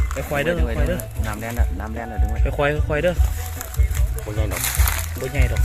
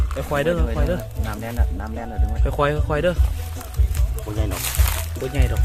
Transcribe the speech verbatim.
ควายเด้อควายเด้อน้ำแน่นน้ำแน่นเลยด้วยควายควายเด้อตัวใหญ่ดอกตัวใหญ่ดอก